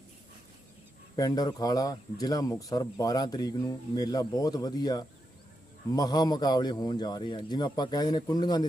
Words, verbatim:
ਪਿੰਡ ਰਖਾਲਾ ਜ਼ਿਲ੍ਹਾ ਮੁਕਤਸਰ ਬਾਰਾਂ ਤਰੀਕ ਨੂੰ ਮੇਲਾ ਬਹੁਤ ਵਧੀਆ ਮਹਾ ਮੁਕਾਬਲੇ ਹੋਣ ਜਾ ਰਹੇ ਆ। ਜਿਵੇਂ ਆਪਾਂ ਕਹਿੰਦੇ ਨੇ ਕੁੰਡੀਆਂ ਦੇ